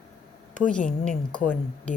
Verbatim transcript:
ผู้หญิงหนึ่งคนดิ